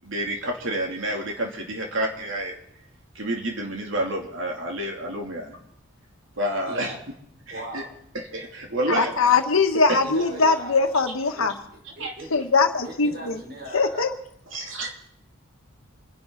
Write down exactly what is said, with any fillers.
بيريكابتشر يعني ناي ودي كان في ديها كا يعني كبير جدا بالنسبه لهم عليه عليهم يعني ف والله at least at least that be فضيحه that's achievement